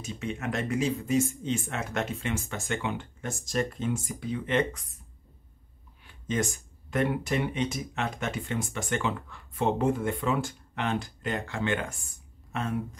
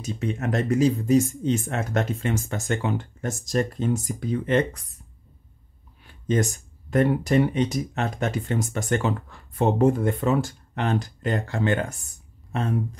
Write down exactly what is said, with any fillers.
eighty p, and I believe this is at thirty frames per second. Let's check in C P U X. Yes, then ten eighty at thirty frames per second for both the front and rear cameras. And